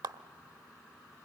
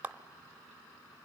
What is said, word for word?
(no speech)